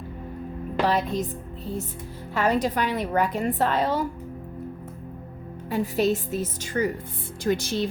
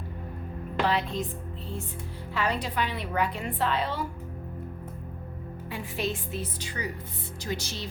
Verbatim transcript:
but he's he's having to finally reconcile and face these truths to achieve